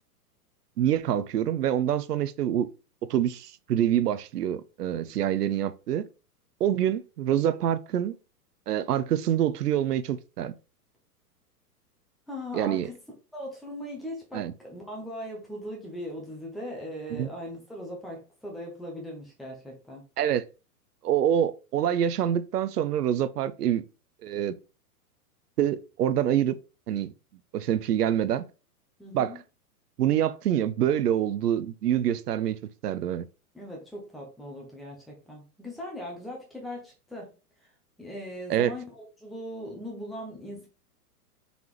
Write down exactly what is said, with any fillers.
Niye kalkıyorum? Ve ondan sonra işte o otobüs grevi başlıyor, e, siyahilerin yaptığı. O gün Rosa Parks'ın e, arkasında oturuyor olmayı çok isterdim. Ha, Yani arkasında oturmayı geç evet, bak, Van Gogh'a yapıldığı gibi o dizide e, aynısı Rosa Parks'a da yapılabilirmiş gerçekten. evet, o, o olay yaşandıktan sonra Rosa Parks ev, e, oradan ayırıp, hani başına bir şey gelmeden, Hı hı. bak bunu yaptın ya, böyle oldu diye göstermeyi çok isterdim, evet. Evet, çok tatlı olurdu gerçekten. Güzel ya, güzel fikirler çıktı. E, zaman Evet. yolculuğunu bulan